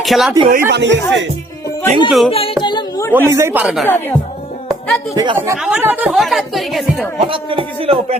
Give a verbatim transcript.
খেলাটি ওই বানিয়েছে, কিন্তু ও নিজেই পারে না। ঠিক আছে, হঠাৎ করে গেছিল হঠাৎ করে গেছিল